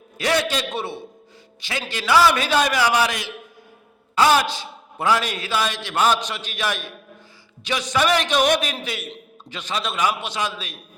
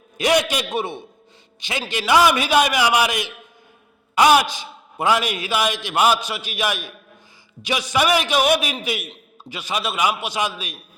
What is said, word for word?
एक एक गुरु जिनके नाम हिदायत में हमारे आज पुरानी हिदायत की बात सोची जाए, जो समय के वो दिन थी जो साधक राम प्रसाद दी